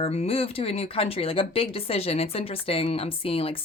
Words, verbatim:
or move to a new country, like a big decision. It's interesting. I'm seeing like